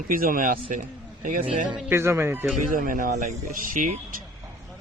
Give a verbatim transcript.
পিজমে আছে, ঠিক আছে, পিজমে নিতে হবে, পিজমে নেওয়া লাগবে। শীট